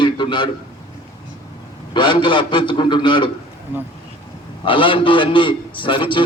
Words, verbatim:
చేస్తున్నాడు, బ్యాంకులు అప్పెత్తుకుంటున్నాడు. అలాంటివన్నీ సరిచే